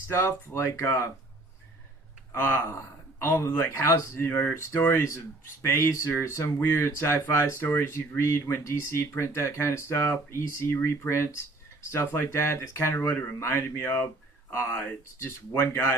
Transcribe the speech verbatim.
stuff like uh, uh, all the like houses or stories of space or some weird sci-fi stories you'd read when D C print that kind of stuff, E C reprints, stuff like that. That's kind of what it reminded me of. Uh, it's just one guy